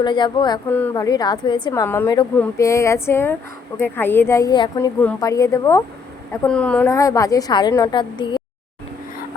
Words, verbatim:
চলে যাব। এখন ভালোই রাত হয়েছে, মামামেরও ঘুম পেয়ে গেছে, ওকে খাইয়ে দাইয়ে এখনই ঘুম পাড়িয়ে দেবো। এখন মনে হয় বাজে সাড়ে নটার দিকে।